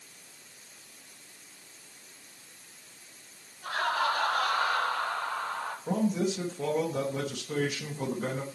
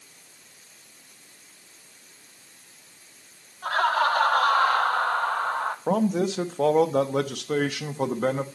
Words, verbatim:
From this, it followed that legislation for the benefit